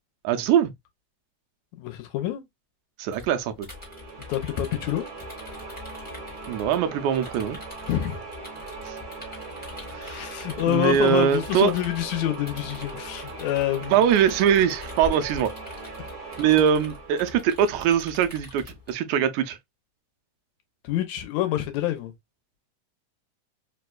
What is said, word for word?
Ah, tu trouves? Bah, c'est trop bien. C'est la classe un peu. T'as appelé Papi Chulo? Non, elle m'appelait pas mon prénom. Oh, mais pas mal, euh, toi... au début du sujet, au début du sujet. Euh... Bah oui, mais oui, oui, pardon, excuse-moi. Mais euh, est-ce que t'es autre réseau social que TikTok? Est-ce que tu regardes Twitch? Twitch? Ouais, moi je fais des lives, moi.